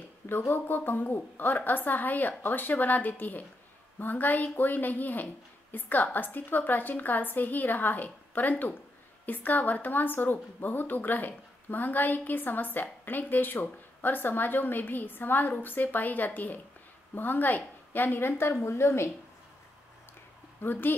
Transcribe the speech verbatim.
लोगों को पंगु और असहाय अवश्य बना देती है। महंगाई कोई नहीं है, इसका अस्तित्व प्राचीन काल से ही रहा है, परंतु इसका वर्तमान स्वरूप बहुत उग्र है। महंगाई की समस्या अनेक देशों और समाजों में भी समान रूप से पाई जाती है। महंगाई या निरंतर मूल्यों में वृद्धि